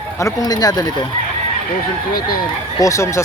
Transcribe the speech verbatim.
Ano pong linyada nito? Possum sweater. Possum sa